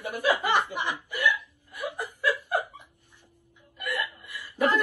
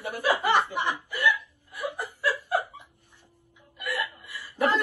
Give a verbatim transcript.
Dapat